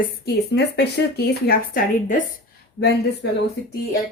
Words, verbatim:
this case. In a special case, we have studied this when this velocity